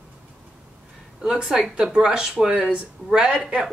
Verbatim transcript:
It looks like the brush was red. It